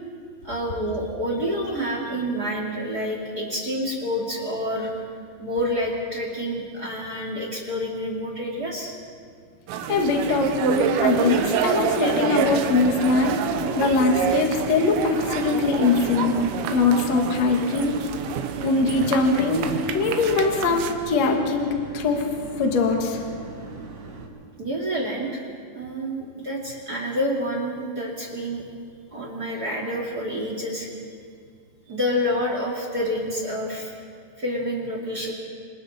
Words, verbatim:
Uh, wh- what do you have in mind? Like extreme sports or more like trekking and exploring remote areas? A bit of both, I think. I was reading about Iceland. The landscapes, they look absolutely insane. Lots of hiking, bungee jumping, maybe even some kayaking through fjords. New Zealand, um, that's another one that's been on my radar for ages. The Lord of the Rings of filming location.